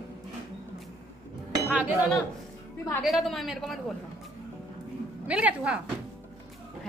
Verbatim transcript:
भागेगा ना, फिर भागेगा तो मैं मेरे को मत बोलना। मिल गया चूहा।